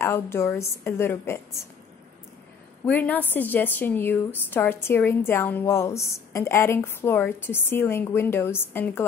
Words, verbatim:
outdoors a little bit. We're not suggesting you start tearing down walls and adding floor to ceiling windows and glass.